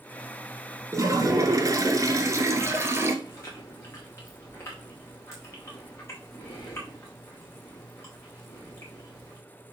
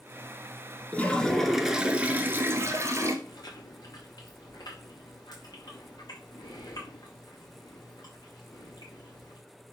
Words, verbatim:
(no speech)